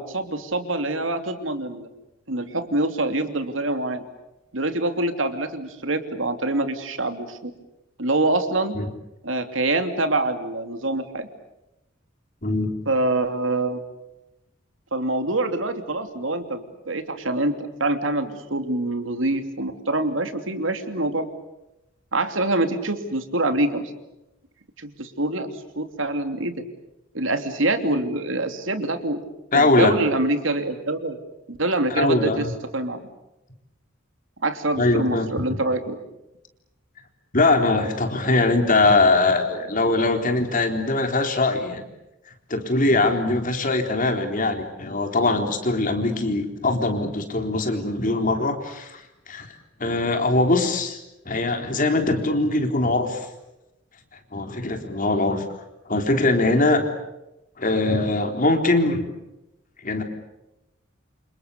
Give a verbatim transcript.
تصب الصبه اللي هي بقى تضمن ان الحكم يوصل يفضل بطريقه معينه. دلوقتي بقى كل التعديلات الدستوريه بتبقى عن طريق مجلس الشعب والشورى اللي هو اصلا كيان تبع النظام الحالي. ف فالموضوع دلوقتي خلاص اللي هو انت بقيت عشان انت فعلا تعمل دستور نظيف ومحترم مبقاش فيه مبقاش فيه الموضوع ده. عكس مثلا لما تيجي تشوف دستور امريكا مثلا، تشوف دستور لا دستور فعلا ايه ده؟ الاساسيات والاساسيات بتاعته الدوله الامريكيه الدوله الامريكيه بدات لسه قايمه عليها. عكس الدستور المصري، ولا انت رايك ايه؟ لا انا طبعا يعني انت لو لو كان انت ده ما فيهاش راي يعني. انت بتقول ايه يا عم؟ دي ما فيهاش راي تماما يعني. هو طبعا الدستور الامريكي افضل من الدستور المصري مليون مره. آه هو بص، هي زي ما انت بتقول ممكن يكون عرف. هو الفكره في ان هو العرف، هو الفكره ان هنا آه ممكن يعني